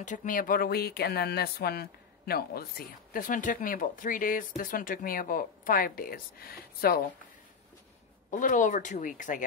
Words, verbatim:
It took me about a week, and then this one, no, let's see. This one took me about three days. This one took me about five days. So, a little over two weeks, I guess.